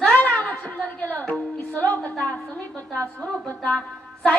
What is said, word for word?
रामचंद्र गेलं की श्लोकता, समीपता, स्वरूपता